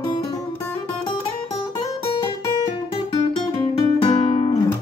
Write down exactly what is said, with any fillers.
(no speech)